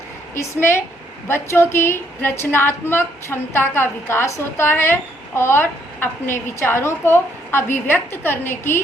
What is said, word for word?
इसमें बच्चों की रचनात्मक क्षमता का विकास होता है और अपने विचारों को अभिव्यक्त करने की